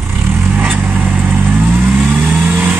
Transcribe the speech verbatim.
(no speech)